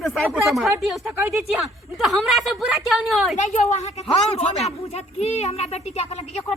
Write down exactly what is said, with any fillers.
साहब को छोड़ दियो त कह दी छी तो हमरा से बुरा क्यों नहीं होय देखियो वहां के हमरा बुझत की हमरा बेटी क्या कहलक एकरो